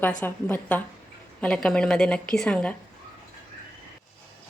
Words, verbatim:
असा भत्ता मला कमेंटमध्ये नक्की सांगा.